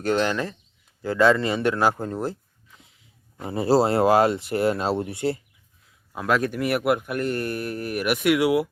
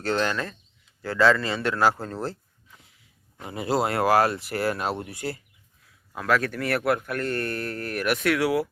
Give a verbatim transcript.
કહેવાય આને, જો દાળની અંદર નાખવાની હોય. અને જો અહીંયા વાલ છે અને આવું બધું છે. આમ બાકી તમે એકવાર ખાલી રસી જુઓ